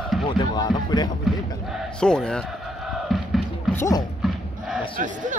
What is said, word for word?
もうでもあのプレーハブねえからね。そうね。そうなのらしい。